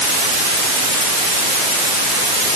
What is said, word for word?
(no speech)